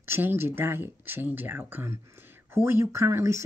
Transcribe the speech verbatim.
Change your diet, change your outcome. Who are you currently